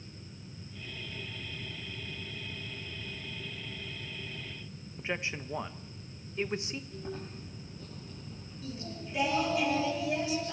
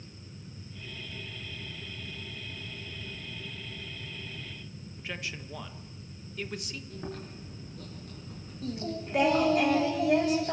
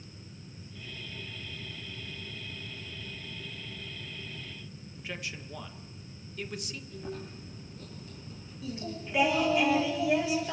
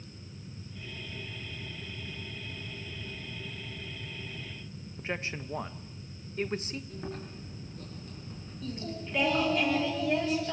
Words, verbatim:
Objection one. It would seem...